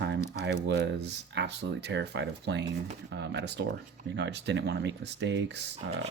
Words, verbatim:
time, I was absolutely terrified of playing um, at a store. You know, I just didn't want to make mistakes. Uh,